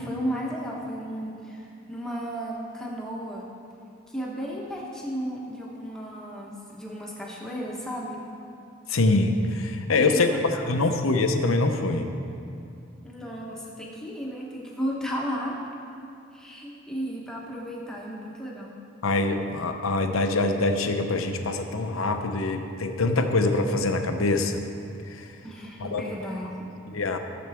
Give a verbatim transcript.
Foi o mais legal, foi um, numa canoa que ia bem pertinho de algumas, de umas cachoeiras, sabe? Sim. É, eu sei que eu passei- eu não fui, esse também não fui. Não, você tem que ir, né? Tem que voltar lá e ir pra aproveitar, é muito legal. Aí a, a idade, a idade chega pra gente, passa tão rápido e tem tanta coisa pra fazer na cabeça. Não dá pra Verdade. conciliar.